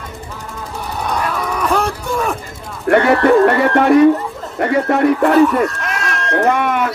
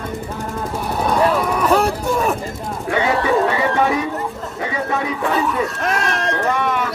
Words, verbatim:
लगे लगे ताड़ी लगे ताड़ी ताड़ी से वाह